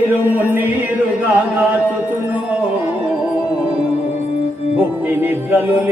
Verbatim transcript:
మున్నీరుగా గాచుచును భక్తి నిద్రలు